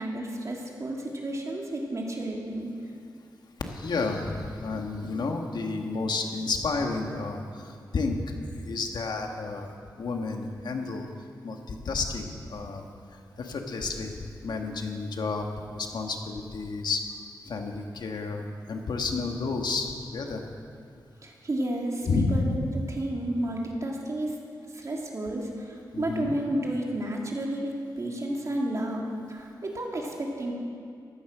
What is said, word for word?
handle stressful situations with maturity. Yeah, and you know, the most inspiring uh, thing is that uh, women handle multitasking uh, effortlessly, managing job responsibilities, family care, and personal goals together. Yes, people think multitasking is stressful, but women do it naturally with patience and love without expecting